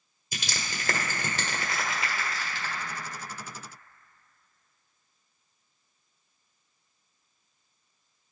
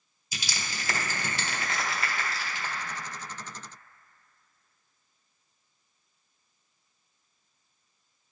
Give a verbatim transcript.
(no speech)